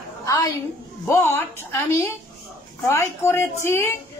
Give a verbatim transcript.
I bought, আমি ক্রয় করেছি